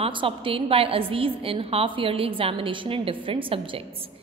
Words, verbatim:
Marks obtained by Aziz in half-yearly examination in different subjects.